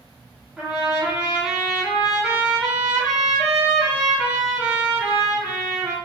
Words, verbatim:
(no speech)